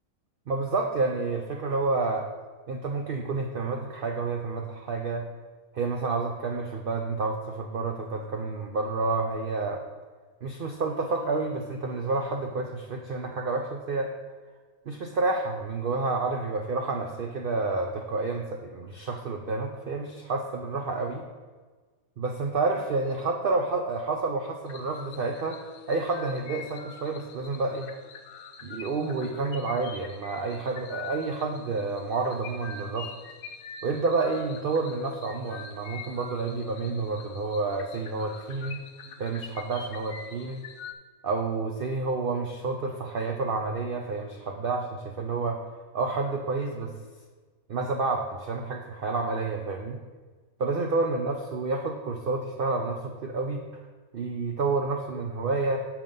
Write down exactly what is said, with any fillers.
ما بالظبط، يعني الفكرة اللي هو انت ممكن يكون اهتماماتك حاجة وهي اهتماماتها حاجة. هي مثلا عاوزة تكمل في البلد، انت عاوز تسافر بره، تفضل تكمل من بره. هي مش مستلطفاك قوي، بس انت بالنسبة لها حد كويس، مش شايفتش منك حاجة وحشة، بس هي مش مستريحة من جواها. عارف يبقى في راحة نفسية كده تلقائية من من الشخص اللي قدامك، فهي مش حاسة بالراحة قوي. بس انت عارف يعني، حتى لو ح- حصل وحس بالرفض ساعتها، اي حد هيتضايق ساعتها شوية، بس لازم بقى ايه، يقوم ويكمل عادي. يعني ما اي حد اي حد معرض عموما للرفض، ويبدأ بقى ايه يطور من نفسه عموما. ما ممكن برضه الاقيه يبقى منه برضه، اللي هو سي هو تخين، فهي مش حباه عشان هو تخين. او سي هو مش شاطر في حياته العملية، فهي مش حباه عشان شايفاه اللي هو اه حد كويس، بس ماذا بعد، مش هيعمل حاجة في الحياة العملية، فاهمني؟ فلازم يطور من نفسه وياخد كورسات، يشتغل على نفسه كتير قوي، يطور نفسه من هواية.